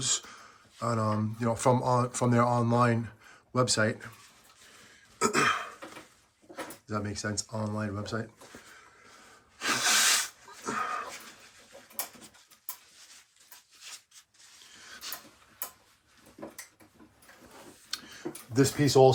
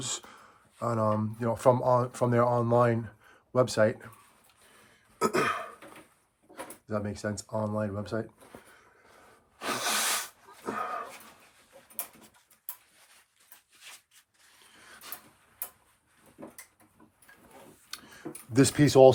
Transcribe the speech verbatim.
on, um, you know, from on from their online website. Does that make sense? Online website. This piece also